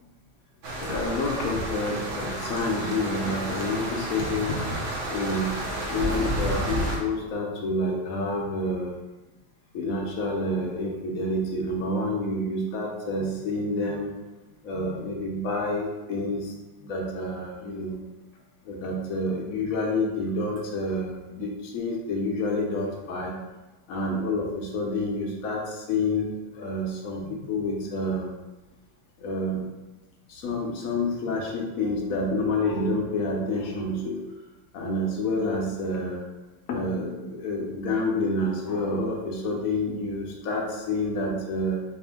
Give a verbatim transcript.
People start to like have uh, financial uh, infidelity. Number one, you you start uh, seeing them uh, maybe buy things that uh, you know that uh, usually they don't uh, the things they usually don't buy, and all of a sudden you start seeing uh, some people with uh, uh, some some flashy things that normally they don't pay attention to, and as well as uh, uh, uh, gambling as well. All of a sudden you start seeing that. Uh,